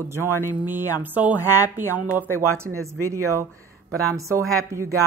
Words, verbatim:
joining me. I'm so happy. I don't know if they're watching this video, but I'm so happy you guys